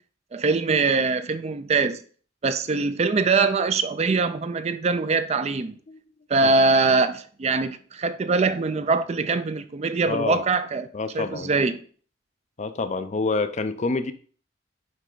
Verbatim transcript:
فيلم فيلم ممتاز. بس الفيلم ده ناقش قضية مهمة جدا وهي التعليم. ف يعني خدت بالك من الربط اللي كان بين الكوميديا اه بالواقع، ك- اه شايفه طبعا ازاي؟ اه طبعا هو كان كوميدي